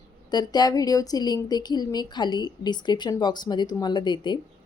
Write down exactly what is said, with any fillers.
तर त्या व्हिडिओची लिंक देखील मी खाली डिस्क्रिप्शन बॉक्समध्ये तुम्हाला देते.